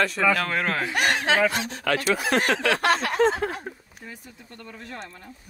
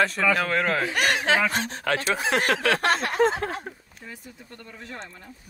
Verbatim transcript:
Prašom nevairuoju. Prašom. Ačiū. Tai mes jau taip dabar važiuojame, ne?